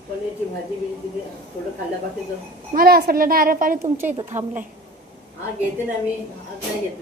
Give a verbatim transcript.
पनीरची भाजी बिजी थोडं खाल्ल्यापासून मला असं वाटलं नारळ पाणी तुमच्या इथं थांबलंय. हा घेते ना मी, आज नाही घेतलं.